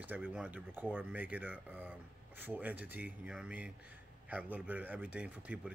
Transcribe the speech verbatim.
that we wanted to record, make it a, um, a full entity, you know what I mean? Have a little bit of everything for people to